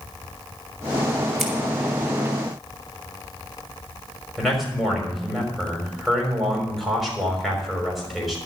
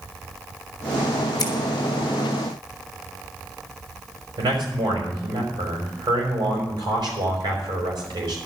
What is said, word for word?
The next morning, he met Hearn hurrying along the Tosh Walk after a recitation.